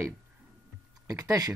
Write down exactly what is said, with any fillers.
اكتشف